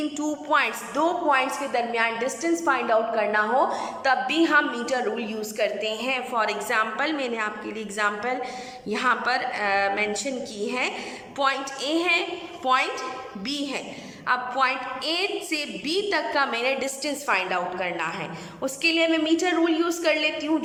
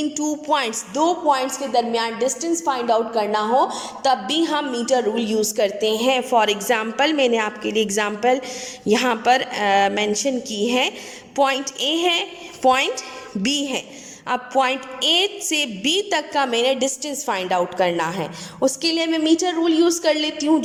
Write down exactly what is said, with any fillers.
Two points, दो points के दरमियान डिस्टेंस फाइंड आउट करना हो तब भी हम मीटर रूल यूज़ करते हैं। फॉर एग्ज़ाम्पल मैंने आपके लिए एग्ज़ाम्पल यहाँ पर मेंशन की है। पॉइंट ए है, पॉइंट बी है। अब पॉइंट ए से बी तक का मैंने डिस्टेंस फाइंड आउट करना है, उसके लिए मैं मीटर रूल यूज़ कर लेती हूँ।